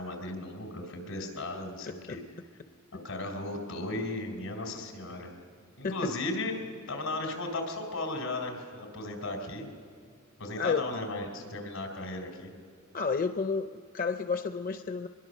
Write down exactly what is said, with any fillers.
Madrid nunca, foi emprestado, não sei o quê. O cara voltou e, minha Nossa Senhora. Inclusive, tava na hora de voltar pro São Paulo já, né? Aposentar aqui. Aposentar ah, não, eu... né? Mas terminar a carreira aqui. Ah, eu como cara que gosta do Manchester United,